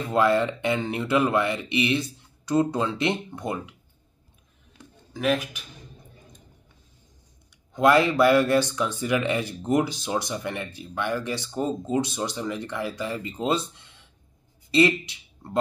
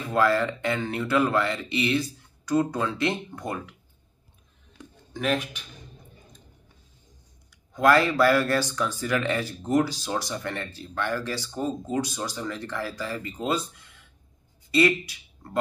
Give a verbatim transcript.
wire and neutral wire is two hundred twenty volt. Next, why biogas considered as good source of energy? Biogas को good source of energy कहा जाता है because it